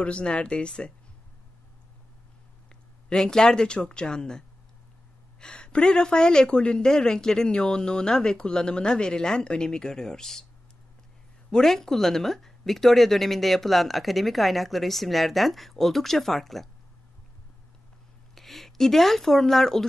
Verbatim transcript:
neredeyse. Renkler de çok canlı. Pre-Rafael ekolünde renklerin yoğunluğuna ve kullanımına verilen önemi görüyoruz. Bu renk kullanımı, Victoria döneminde yapılan akademik kaynaklı resimlerden oldukça farklı. İdeal formlar oluşturulmaktadır.